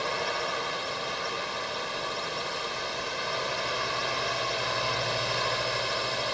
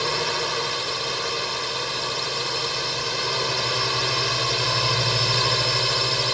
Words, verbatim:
(no speech)